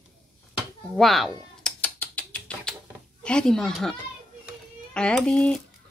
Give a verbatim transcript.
واو، هذه ماها عادي